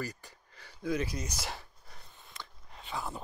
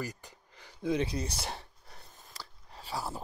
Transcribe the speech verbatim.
Skit. Nu är det kris. Fan.